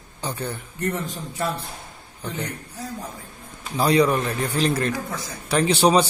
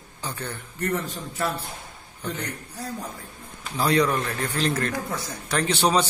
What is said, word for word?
Okay. Given some chance to okay. leave, I am all right now. Now you are all right. You are feeling great. one hundred percent. Thank you so much.